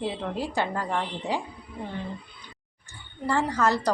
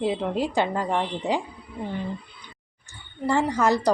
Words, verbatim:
ಇದು ನೋಡಿ ತಣ್ಣಗಾಗಿದೆ. ನಾನು ಹಾಲು